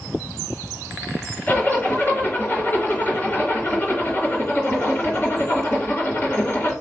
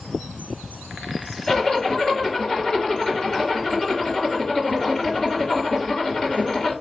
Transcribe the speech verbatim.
(no speech)